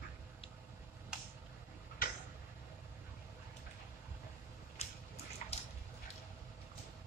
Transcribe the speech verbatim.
(no speech)